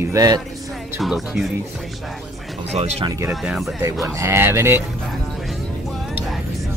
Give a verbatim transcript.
Vet, two little cuties. I was always trying to get it down, but they wasn't having it.